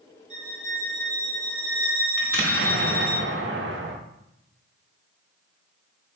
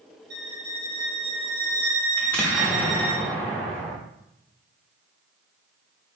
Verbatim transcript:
(no speech)